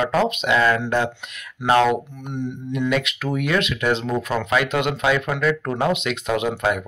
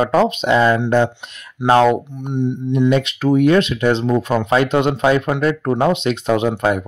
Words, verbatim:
cutoffs, and uh, now in next two years it has moved from five thousand five hundred to now six thousand five hundred.